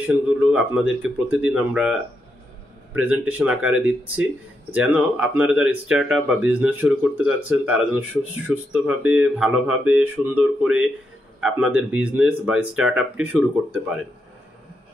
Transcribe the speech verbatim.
গুলো আপনাদেরকে প্রতিদিন আমরা প্রেজেন্টেশন আকারে দিচ্ছি, যেন আপনারা যারা স্টার্টআপ বা বিজনেস শুরু করতে যাচ্ছেন তারা যেন সুস্থভাবে ভালোভাবে সুন্দর করে আপনাদের বিজনেস বা স্টার্টআপটি শুরু করতে পারেন।